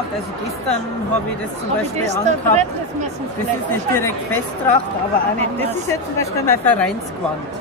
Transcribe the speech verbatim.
Also gestern habe ich das zum hab Beispiel das angehabt. Das ist nicht direkt Festtracht, aber auch nicht. Das ist jetzt zum Beispiel mein Vereinsgewand.